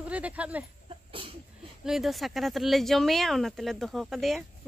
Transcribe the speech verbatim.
सुकरी देखा में नुई दो साकरात ले जमे ओना तेले दोहो कदेया